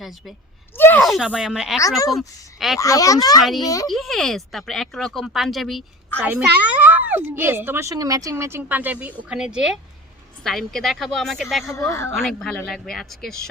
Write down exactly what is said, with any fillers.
আসবে সবাই আমরা এক রকম এক রকম শাড়ি ইয়েস তারপর এক রকম পাঞ্জাবি সাইম ইয়েস তোমার সঙ্গে ম্যাচিং ম্যাচিং পাঞ্জাবি ওখানে যে সাইমকে দেখাবো আমাকে দেখাবো অনেক ভালো লাগবে আজকে